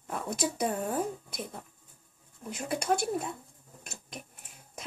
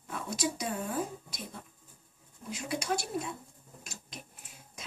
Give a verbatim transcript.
아, 어쨌든 제가 뭐 저렇게 터집니다. 이렇게